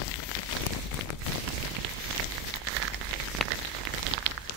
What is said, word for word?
(no speech)